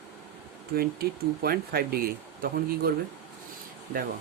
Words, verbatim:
twenty two point five degree, তখন কি করবে দেখো